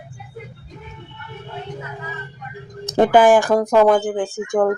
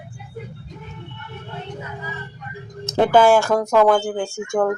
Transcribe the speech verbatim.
এটা এখন সমাজে বেশি চলছে।